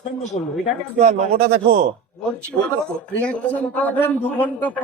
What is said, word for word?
লোগোটা দেখো।